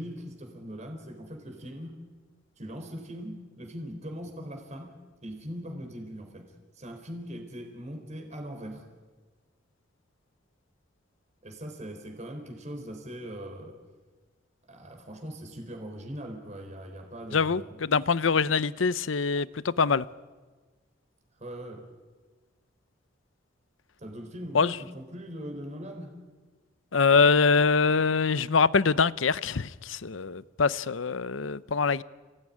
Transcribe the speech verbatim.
Christopher Nolan, c'est qu'en fait, le film, tu lances le film, le film, il commence par la fin et il finit par le début, en fait. C'est un film qui a été monté à l'envers. Et ça, c'est, c'est quand même quelque chose d'assez... Euh, euh, franchement, c'est super original, quoi. Il y a, il y a pas de... J'avoue que d'un point de vue originalité, c'est plutôt pas mal. Ouais, ouais. T'as d'autres films bon, qui ne je... font plus de, de Nolan? euh, Je me rappelle de Dunkerque, qui se passe euh, pendant la guerre.